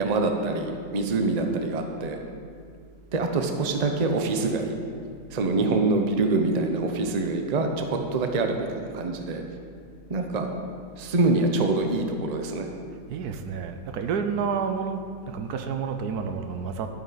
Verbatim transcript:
山だったり湖だったりがあって、であと少しだけオフィス街、その日本のビル群みたいなオフィス街がちょこっとだけあるみたいな感じで、なんか住むにはちょうどいいところですね。いいですね。なんかいろいろなもの、なんか昔のものと今のものが混ざっ